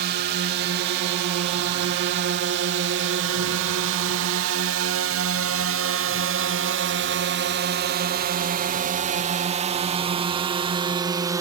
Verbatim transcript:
(no speech)